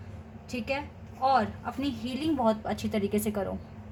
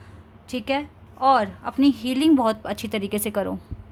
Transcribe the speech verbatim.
ठीक है, और अपनी हीलिंग बहुत अच्छी तरीके से करो।